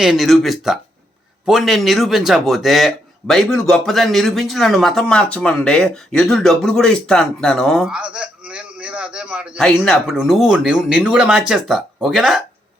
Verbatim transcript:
నేను నిరూపిస్తా. పోనీ నేను నిరూపించకపోతే బైబిల్ గొప్పదని నిరూపించి నన్ను మతం మార్చమండి, ఎదురు డబ్బులు కూడా ఇస్తా అంటున్నాను. ఇన్నా అప్పుడు నువ్వు నిన్ను కూడా మార్చేస్తా, ఓకేనా?